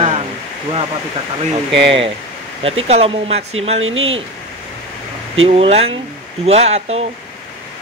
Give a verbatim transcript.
dua atau tiga kali. Oke. Berarti kalau mau maksimal ini diulang hmm. dua atau